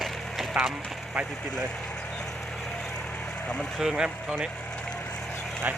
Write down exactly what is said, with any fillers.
ตามไปติดๆเลยกับมันเคืองนะครับช่วงนี้ไป